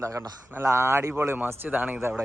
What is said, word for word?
ഇതാ കണ്ടോ, നല്ല അടിപൊളി മസ്ജിദാണ് ഇത് അവിടെ.